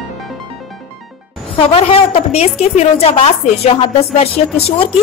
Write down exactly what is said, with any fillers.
खबर है उत्तर प्रदेश के फिरोजाबाद से, जहां दस वर्षीय किशोर की